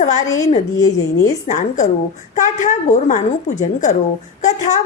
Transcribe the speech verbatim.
સવારે નદીએ જઈને સ્નાન કરો, કાંઠા ગોરમાનું પૂજન કરો, કથા